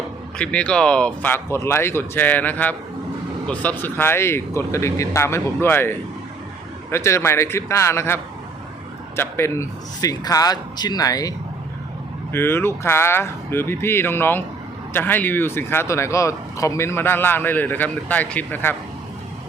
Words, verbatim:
คลิปนี้ก็ฝากกดไลค์กดแชร์นะครับกด ซับสไครบ์ กดกระดิ่งติดตามให้ผมด้วยแล้วเจอกันใหม่ในคลิปหน้านะครับจะเป็นสินค้าชิ้นไหนหรือลูกค้าหรือพี่ๆน้องๆจะให้รีวิวสินค้าตัวไหนก็คอมเมนต์มาด้านล่างได้เลยนะครับในใต้คลิปนะครับ